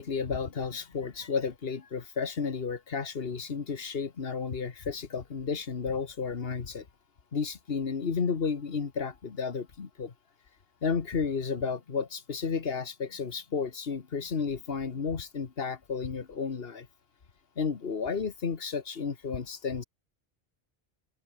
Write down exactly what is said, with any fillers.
lately about how sports, whether played professionally or casually, seem to shape not only our physical condition but also our mindset, discipline, and even the way we interact with other people. And I'm curious about what specific aspects of sports you personally find most impactful in your own life, and why you think such influence tends.